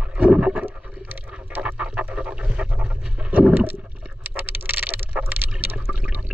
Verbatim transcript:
(no speech)